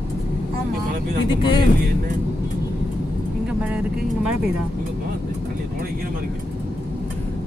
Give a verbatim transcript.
ஆமா இதுக்கு இங்க மழை இருக்கு. இங்க மழை பெய்யுதா? இங்க தண்ணி ரோட ஈரமா இருக்கு.